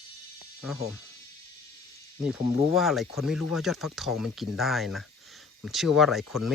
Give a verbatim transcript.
นะครับผมนี่ผมรู้ว่าหลายคนไม่รู้ว่ายอดฟักทองมันกินได้นะผมเชื่อว่าหลายคนไม่